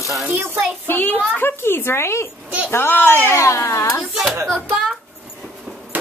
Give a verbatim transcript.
Do you play football? He eats cookies, right? Did, oh, yeah. Do you play football?